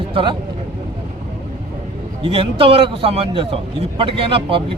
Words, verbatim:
ఇస్తారా? ఇది ఎంతవరకు సమంజసం? ఇది ఇప్పటికైనా పబ్లిక్